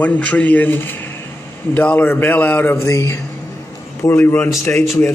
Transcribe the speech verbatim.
One trillion dollar bailout of the poorly run states. We have